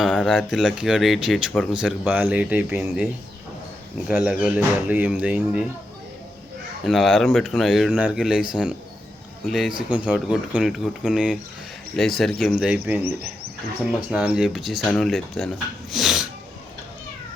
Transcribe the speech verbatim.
రాత్రి లక్కీగా ఎయిట్ చేయొచ్చు పడుకునేసరికి బాగా లేట్ అయిపోయింది. ఇంకా లగలేదు, ఎనిమిది అయింది. నేను అలారం పెట్టుకున్నా, ఏడున్నరకి లేచాను. లేచి కొంచెం అటు కొట్టుకుని ఇటు కొట్టుకుని లేచేసరికి ఎనిమిది అయిపోయింది. కొంచెం మాకు స్నానం చేయించి సనులు లేపుతాను.